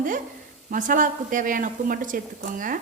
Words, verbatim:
வந்து மசாலாவுக்கு தேவையான உப்பு மட்டும் சேர்த்துக்கோங்க.